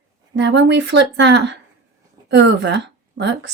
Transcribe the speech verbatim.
Now when we flip that over, look,